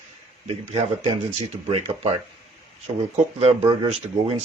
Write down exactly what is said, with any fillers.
they have a tendency to break apart. So we'll cook the burgers to go inside.